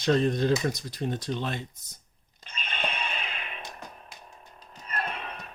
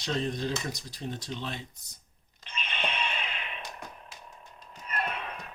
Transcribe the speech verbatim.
show you the difference between the two lights.